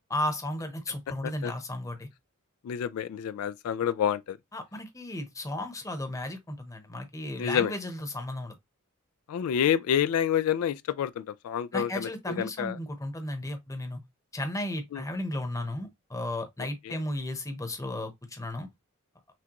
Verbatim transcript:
ఆ సాంగ్ అనేది సూపర్ ఉంటదండి ఆ సాంగ్ ఒకటి. నిజమే. నిజమే. అది సాంగ్ కూడా బావుంటది. ఆ! మనకి సాంగ్స్‌లో అదో మ్యాజిక్ ఉంటుందండి. మనకి నిజమే. లాంగ్వేజ్‌లతో సంబంధం ఉండదు. అవును. ఏ ఏ లాంగ్వేజ్ అన్నా ఇష్టపడుతుంటాం. సాంగ్ నాకు గనుక యాక్చువల్లీ నచ్చితే తమిళ్ గనక సాంగ్ ఇంకోటుంటుందండి. అప్పుడు నేను చెన్నై హ్మ్. ట్రావెలింగ్‌లో ఉన్నాను. ఆహ్, నైట్ ఓకే. టైమ్ ఏసీ బస్‌లో కూర్చున్నాను.